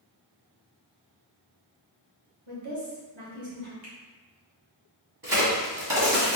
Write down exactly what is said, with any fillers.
With this, Matthews can have